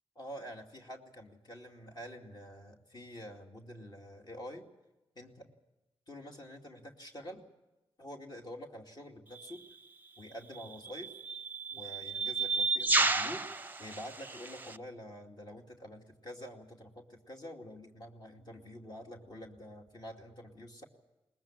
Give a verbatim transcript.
اه يعني في حد كان بيتكلم قال ان في موديل اي اي، انت تقول له مثلا ان انت محتاج تشتغل، هو بيبدأ يدور لك على الشغل بنفسه ويقدم على وظائف ويحجز لك لو في انترفيو، ويبعت لك يقول لك والله لا ده لو انت اتقبلت في كذا او انت اترفضت في كذا، ولو ليك ميعاد مع انترفيو بيبعت لك يقول لك ده في ميعاد انترفيو الساعه